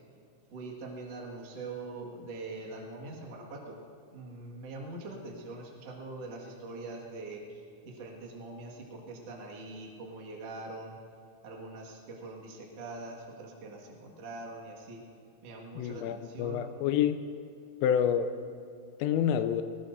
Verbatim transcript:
Fui también al Museo de las Momias en Guanajuato. Mm, Me llamó mucho la atención escuchando de las historias de diferentes momias y por qué están ahí, cómo llegaron, algunas que fueron disecadas, otras que las encontraron y así. Me llamó mucho Mm, la Va, va, atención. va. Oye, pero tengo una duda.